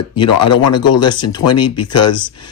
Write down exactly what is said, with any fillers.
you know, I don't want to go less than twenty because